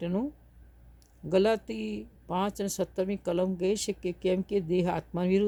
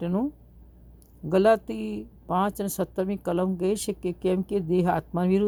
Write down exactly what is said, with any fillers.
તેનું ગલાતી પાંચ અને સત્તરમી કલમ કહે છે કે કેમ કે દેહ આત્મા વિરુદ્ધ